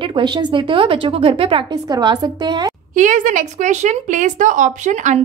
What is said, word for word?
Questions देते हुए बच्चों को घर पे प्रैक्टिस करवा सकते हैं। Here is the next question. Place the option under